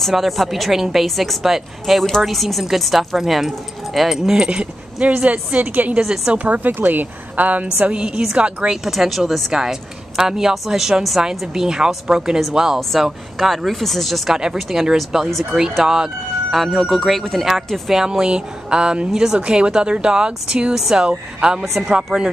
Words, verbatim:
some other puppy training basics, but hey, we've already seen some good stuff from him. Uh, there's that Sid again, he does it so perfectly. Um, so he, he's got great potential, this guy. Um, he also has shown signs of being housebroken as well. So, God, Rufus has just got everything under his belt. He's a great dog. Um, he'll go great with an active family. Um, he does okay with other dogs, too. So, um, with some proper